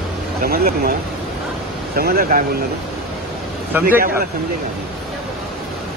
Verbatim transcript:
समजलं तुम्हाला? समजलं काय बोलणार? समजे क्या? समजे क्या?